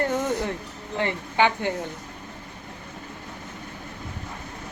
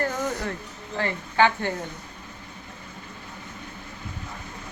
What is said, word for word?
ওই ওই কাজ হয়ে গেল।